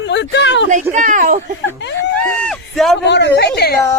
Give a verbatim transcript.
มือเก้าในเก้าเจ้าเป็นเด็ก